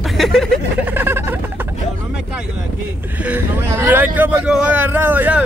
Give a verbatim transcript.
No, no me caigo de aquí. No voy a... Mira cómo me agarrado ya.